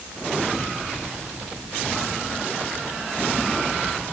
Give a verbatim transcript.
(no speech)